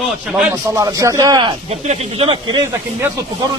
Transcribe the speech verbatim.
شغال شغال جبت لك البيجامه الكريزه الناس والتجار